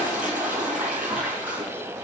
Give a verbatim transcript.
(no speech)